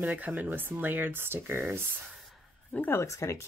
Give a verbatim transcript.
I'm gonna come in with some layered stickers. I think that looks kind of cute.